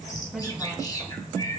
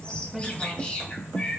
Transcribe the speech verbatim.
Refresh.